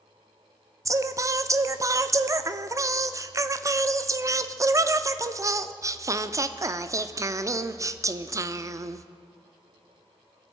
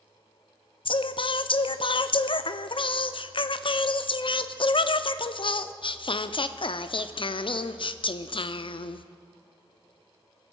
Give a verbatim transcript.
Jingle bells, jingle bells, jingle all the way. Oh, what fun it is to ride in a one-horse open sleigh. Santa Claus is coming to town.